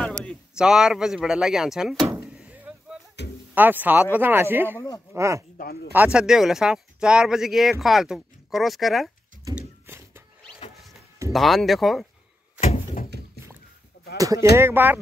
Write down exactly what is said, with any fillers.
चार बजे बड़ा लगे आन्छन् आज सात बजे आसी हाँ अच्छा दे बोले साहब चार बजे के खाल तो क्रॉस करा धान देखो एक बार